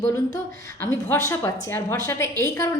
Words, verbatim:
বলুন তো? আমি ভরসা পাচ্ছি, আর ভরসাটা এই কারণে